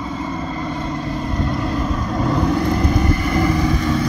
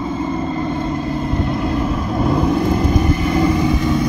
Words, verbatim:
(no speech)